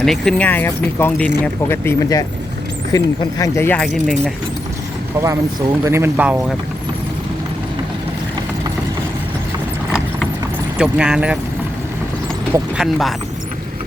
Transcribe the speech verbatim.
อันนี้ขึ้นง่ายครับมีกองดินครับปกติมันจะขึ้นค่อนข้างจะยากนิดนึงนะเพราะว่ามันสูงตัวนี้มันเบาครับจบงานแล้วครับ หกพัน บาท